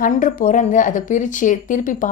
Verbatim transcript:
கன்று பிறந்து அதை பிரித்து திருப்பி